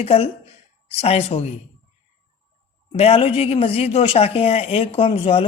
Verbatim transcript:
Physical science होगी। Biology की मज़ीद दो शाखें हैं, एक को हम ज़ूलॉजी